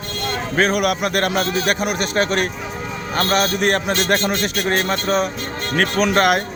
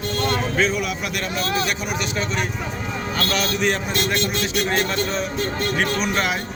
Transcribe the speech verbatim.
বের হলো আপনাদের আমরা যদি দেখানোর চেষ্টা করি আমরা যদি আপনাদের দেখানোর চেষ্টা করি মাত্র নিপুণ রায়